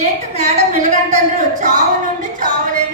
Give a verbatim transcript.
madam వెలుగంటారు చావు నుండి చావలేని